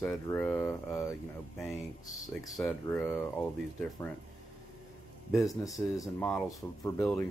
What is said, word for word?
cetera, uh, you know, banks, et cetera, all of these different businesses and models for, for building